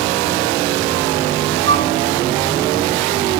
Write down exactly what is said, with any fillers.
(no speech)